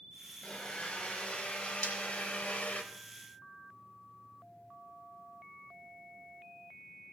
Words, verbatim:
(no speech)